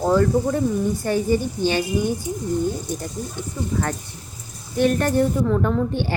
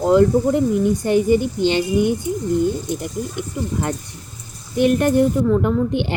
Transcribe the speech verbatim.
অল্প করে মিনি সাইজেরই পেঁয়াজ নিয়েছি, নিয়ে এটাকে একটু ভাজছি। তেলটা যেহেতু মোটামুটি